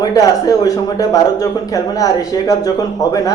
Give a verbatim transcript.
সময়টা আছে ওই সময়টা ভারত যখন খেলবে না আর এশিয়া কাপ যখন হবে না